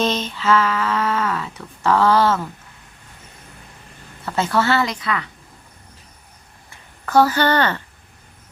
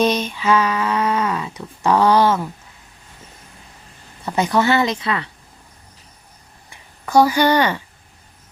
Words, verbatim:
ค่ะถูกต้องต่อไปข้อห้าเลยค่ะข้อห้า